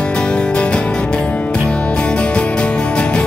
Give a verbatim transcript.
(no speech)